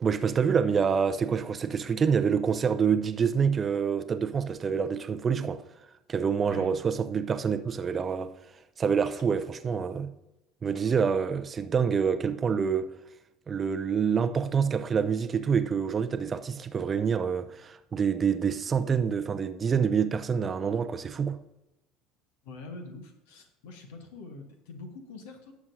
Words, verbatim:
Moi, je sais pas si t'as vu là, mais il y a. C'était quoi? Je crois que c'était ce week-end. Il y avait le concert de D J Snake euh, au Stade de France. Là, ça avait l'air d'être une folie, je crois. Qu'il y avait au moins genre soixante mille personnes et tout. Ça avait l'air euh, ça avait l'air fou, ouais, franchement. euh, Je me disais, là, c'est dingue euh, à quel point le, le, l'importance qu'a pris la musique et tout. Et qu'aujourd'hui, t'as des artistes qui peuvent réunir euh, des, des, des centaines, de, enfin des dizaines de milliers de personnes à un endroit, quoi. C'est fou, quoi. Ouais, ouais, de ouf. Moi, je sais pas trop. euh, T'es t'es beaucoup concert, toi?